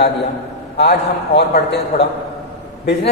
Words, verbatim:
दिया। आज हम और पढ़ते हैं थोड़ा बिजनेस